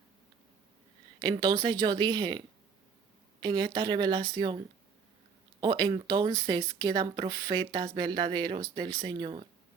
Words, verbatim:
Entonces yo dije en esta revelación, oh, entonces quedan profetas verdaderos del Señor.